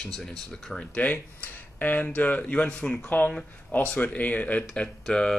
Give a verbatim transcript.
and into the current day. And uh, Yuan Fun Kong, also at, a, at, at uh,